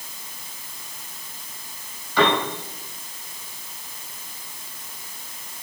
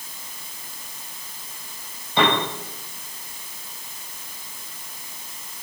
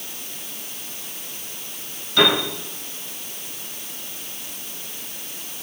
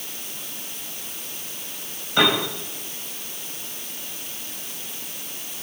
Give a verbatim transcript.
(no speech)